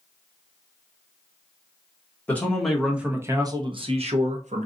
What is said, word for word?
The tunnel may run from a castle to the seashore, from